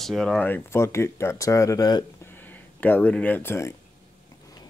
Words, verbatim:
Said, all right, fuck it. Got tired of that. Got rid of that tank.